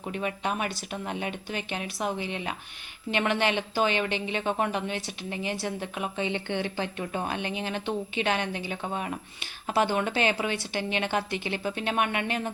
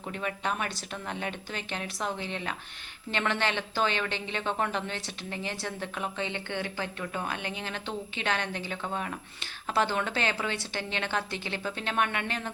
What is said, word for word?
കൂടി വെട്ടാൻ മടിച്ചിട്ടൊന്നല്ല, എടുത്ത് വെക്കാനൊരു സൗകര്യമല്ല. പിന്നെ നമ്മൾ നിലത്തോ എവിടെയെങ്കിലുമൊക്കെ കൊണ്ടുവന്ന് വെച്ചിട്ടുണ്ടെങ്കിൽ ജന്തുക്കളൊക്കെ അതിൽ കയറി പറ്റൂട്ടോ, അല്ലെങ്കിൽ ഇങ്ങനെ തൂക്കിയിടാൻ എന്തെങ്കിലുമൊക്കെ വേണം. അപ്പോൾ അതുകൊണ്ട് പേപ്പർ വെച്ചിട്ട് തന്നെയാണ് കത്തിക്കൽ. ഇപ്പോൾ പിന്നെ മണ്ണെണ്ണയൊന്നും